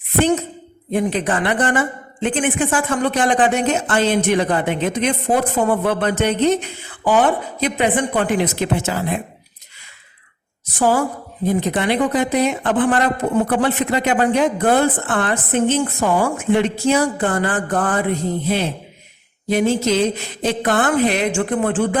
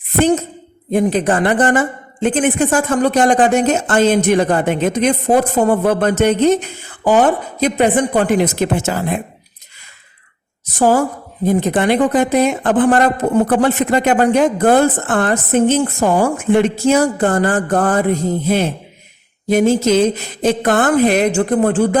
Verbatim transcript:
सिंग यानी कि गाना गाना, लेकिन इसके साथ हम लोग क्या लगा देंगे, आईएनजी लगा देंगे, तो ये फोर्थ फॉर्म ऑफ वर्ब बन जाएगी और ये प्रेजेंट कॉन्टिन्यूस की पहचान है। सॉन्ग यानी कि गाने को कहते हैं। अब हमारा मुकम्मल फिक्रा क्या बन गया, गर्ल्स आर सिंगिंग सॉन्ग, लड़कियां गाना गा रही हैं। यानी कि एक काम है जो कि मौजूदा